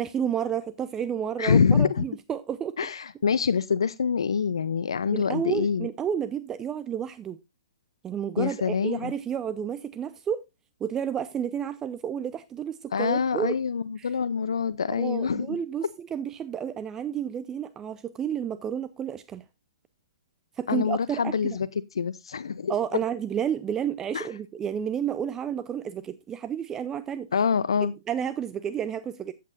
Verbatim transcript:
مناخيره مرّة ويحطها في عينه مرّة ومرّة تيجي في بُقّه. ماشي بس ده سِن إيه؟ يعني من عنده قد أول إيه؟ من أول ما بيبدأ يقعد لوحده، يعني يا مجرّد أ إيه سلام! عارف يقعد وماسك نَفْسه وطلع له بقى السِنّتين عارفة اللي فوق واللي تحت دول السُكّرات آه دول؟ أيوه، ما هو طلعوا المُراد أيوه. آه، دول بُصّي كان بيحب أوي أنا عندي ولادي هنا عاشقين للمكرونة بكل أشكالها. أنا فكنت مُراد أكتر حَب أكلة الإسباجيتي بس. آه، أنا عندي بلال بلال عشقه للس يعني منين ما أقول هاعمل مكرونة إسباجيتي، يا حبيبي في أنواع تانية، آه، آه. أنا هاكل إسباجيتي يعني هاكل إسباجيتي.